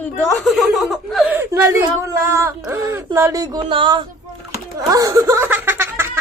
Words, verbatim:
Naligo na. Naligo na.